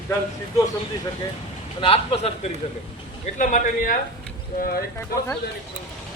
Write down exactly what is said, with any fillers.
સિદ્ધાંત સીધો સમજી શકે અને આત્મસાત કરી શકે એટલા માટેની આ એક